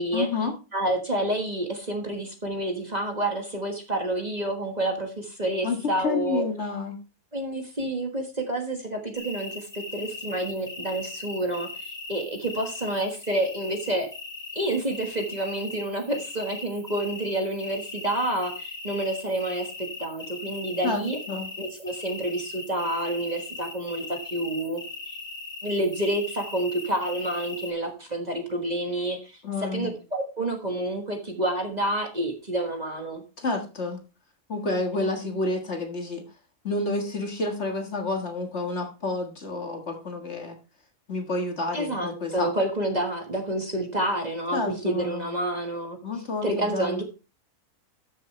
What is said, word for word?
Ah-ah. ehm, cioè lei è sempre disponibile, ti fa: "Ah guarda se vuoi ci parlo io con quella Ma che professoressa", o carina! quindi sì, queste cose si è capito che non ti aspetteresti mai di ne da nessuno e e che possono essere invece insite effettivamente in una persona che incontri all'università, non me lo sarei mai aspettato. Quindi da lì Certo. mi sono sempre vissuta l'università con molta più leggerezza, con più calma anche nell'affrontare i problemi, sapendo Mh. che qualcuno comunque ti guarda e ti dà una mano. Certo. Comunque hai Mh. quella sicurezza che dici: "Non dovessi riuscire a fare questa cosa, comunque ho un appoggio, qualcuno che mi può aiutare, che comunque Esatto, sa". qualcuno da da consultare, no, a cui chiedere una Certo, mano. molto, Per molto caso anche bello.